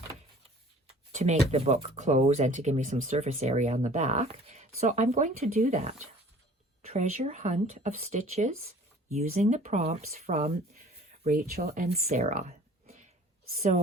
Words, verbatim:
to make the book close and to give me some surface area on the back. So I'm going to do that. Treasure hunt of stitches using the prompts from Rachel and Sarah. So